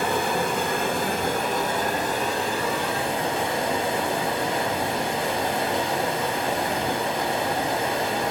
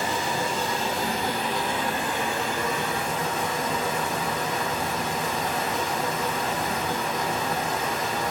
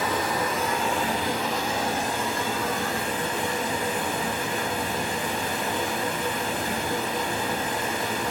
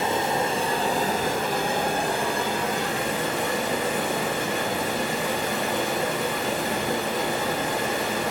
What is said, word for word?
(no speech)